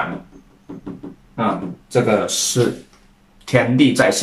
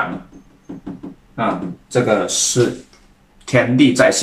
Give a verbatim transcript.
啊，这个是天地在线。